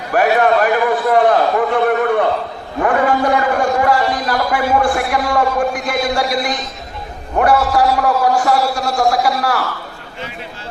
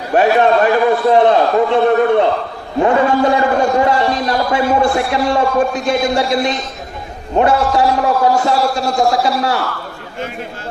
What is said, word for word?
బయట బయట పోసుకోవాలా, కోర్టులో పోయకూడదు. మూడు వందల అడుగుల దూరాన్ని నలభై మూడు సెకండ్లలో పూర్తి చేయడం జరిగింది. మూడవ స్థానంలో కొనసాగుతున్న జత కన్నా